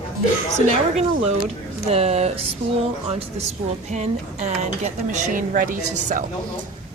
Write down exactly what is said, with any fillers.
So now we're going to load the spool onto the spool pin and get the machine ready to sew.